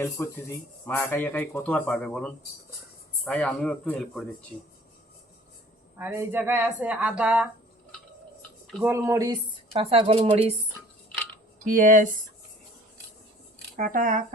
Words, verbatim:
Help করতেছি, মা একাই একাই কত আর পারবে বলুন, তাই আমিও একটু হেল্প করে দিচ্ছি। আর এই জায়গায় আছে আদা, গোলমরিচ, কাঁচা গোলমরিচ, পেঁয়াজ কাটা।